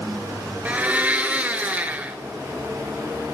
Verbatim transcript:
(no speech)